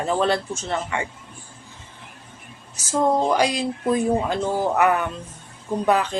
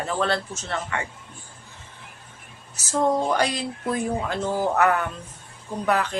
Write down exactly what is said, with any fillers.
Nawalan po siya ng heart. So, ayun po yung ano, um, kung bakit